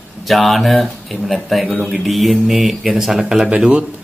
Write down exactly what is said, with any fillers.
ජාන එහෙම නැත්නම් ඒගොල්ලෝගේ D N A ගැන සලකලා බැලුවොත්